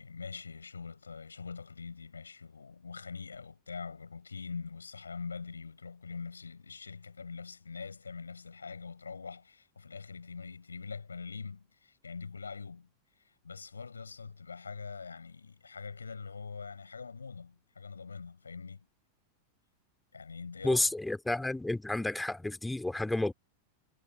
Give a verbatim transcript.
ماشي شغل ت- شغل تقليدي ماشي و- وخنيقة وبتاع والروتين والصحيان بدري وتروح كل يوم نفس الشركة تقابل نفس الناس تعمل نفس الحاجة وتروح وفي الآخر يترمي يترمي لك ملاليم. يعني دي كلها عيوب. بس برضه يا اسطى تبقى حاجة يعني حاجة كده اللي هو يعني حاجة مضمونة حاجة أنا ضامنها فاهمني. يعني أنت إيه رأيك؟ بص، هي فعلا انت عندك حق في دي، وحاجه